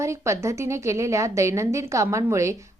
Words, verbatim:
पारंपरिक पद्धतीने केलेल्या दैनंदिन कामांमुळे